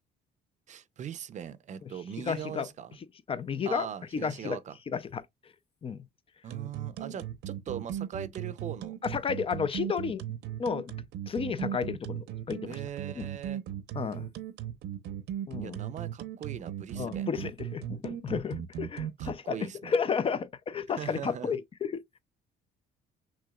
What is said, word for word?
ブリスベン、えっと、右東側、側ですか？ひあの右がああー、東が、東側か。東が、うん。うーん、あ、じゃあ、ちょっと、まあ、栄えてる方の。あ、栄えて、あの、シドニーの次に栄えてるところが言ってました。えうんー、いや、うん名前かっこいいな、ブリスベン。ブリスベンって。かっこいいですね。確かにかっこいい。